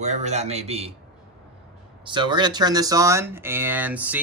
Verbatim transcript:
wherever that may be. So we're gonna turn this on and see